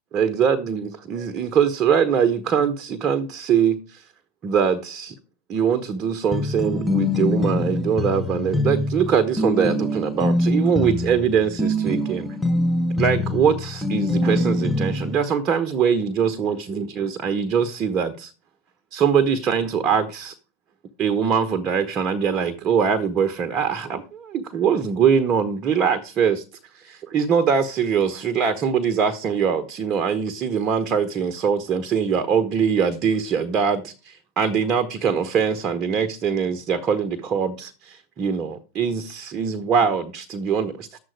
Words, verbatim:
Exactly. It's- because right now you can't you can't say that you want to do something with a woman and you don't have an ev- like look at this one that you're talking about. So even with evidences to again, like what is the person's intention? There are sometimes where you just watch videos and you just see that somebody is trying to ask a woman for direction and they're like, oh, I have a boyfriend. Ah, I'm like, what's going on? Relax first. It's not that serious. Relax. Somebody's asking you out, you know, and you see the man try to insult them, saying you are ugly, you are this, you are that. And they now pick an offense, and the next thing is they're calling the cops, you know, is is wild to be honest.